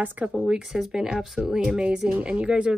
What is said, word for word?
Last couple weeks has been absolutely amazing, and you guys are